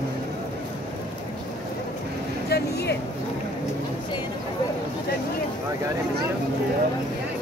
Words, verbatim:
Janine. Janine. I got him.